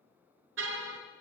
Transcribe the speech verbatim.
(no speech)